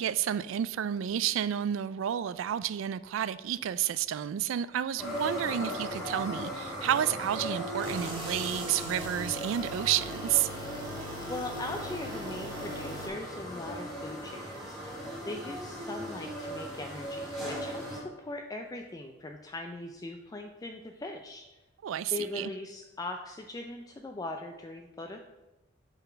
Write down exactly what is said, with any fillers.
get some information on the role of algae in aquatic ecosystems, and I was wondering if you could tell me, how is algae important in lakes, rivers, and oceans? Well, algae are the main producers in a lot of food chains. They use sunlight to make energy, which helps support everything from tiny zooplankton to fish. Oh, I They see. release oxygen into the water during photosynthesis,